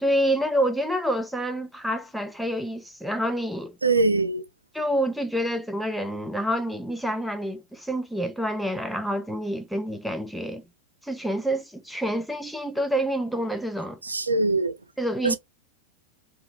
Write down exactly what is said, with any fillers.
对，那个我觉得那种山爬起来才有意思，然后你对，就就觉得整个人，然后你你想想，你身体也锻炼了，然后整体整体感觉是全身全身心都在运动的这种是。这种运。